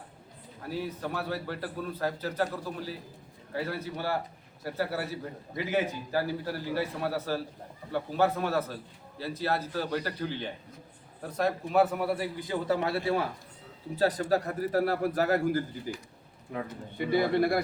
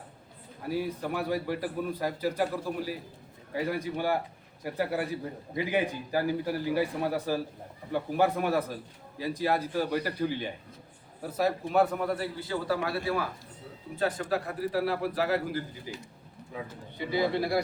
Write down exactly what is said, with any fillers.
आणि समाजवाईज बैठक बनवून साहेब चर्चा करतो म्हणले. काही जणांची मला चर्चा करायची, भेट भेट घ्यायची. त्या निमित्ताने लिंगायत समाज असेल, आपला कुंभार समाज असेल, यांची आज इथं बैठक ठेवलेली आहे. तर साहेब, कुंभार समाजाचा एक विषय होता मागे, तेव्हा तुमच्या शब्दा खात्री त्यांना आपण जागा घेऊन दिली तिथे. शेट्टी आपले नगर